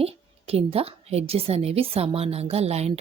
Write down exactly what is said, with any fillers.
కింద ఎడ్జెస్ అనేవి సమానంగా లైన్